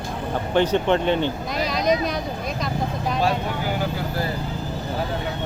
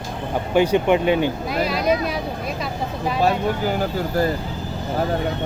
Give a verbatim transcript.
पैसे पडले नाही. नाही आले नाही अजून एक हप्ता सुद्धा.